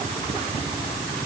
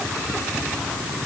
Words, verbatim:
(no speech)